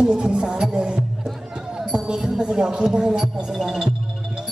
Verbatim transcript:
อย่าถือสาเลยตอนนี้ข้าพเจ้าคิดได้แล้วพระเจ้า